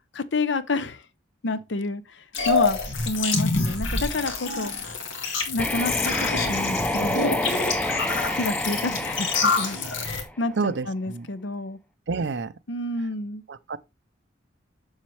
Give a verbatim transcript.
家庭が明るいなっていうのは思いますね。なんかだからこそ、亡くなったっていうのを聞いて、手が切りたくてみたいになっちそうゃったんですですね。けど。ええ。うーん。わか